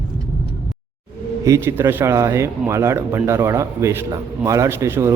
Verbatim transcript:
ही चित्रशाळा आहे मालाड भंडारवाडा वेस्टला. मालाड स्टेशनवरून